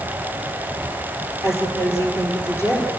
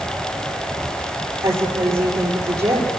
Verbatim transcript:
As the closing thing to Jim.